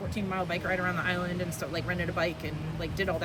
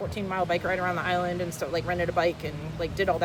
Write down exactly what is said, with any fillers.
fourteen mile bike ride around the island and stuff, like rented a bike and like did all that.